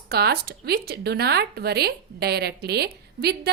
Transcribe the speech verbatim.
cost which do not vary directly with the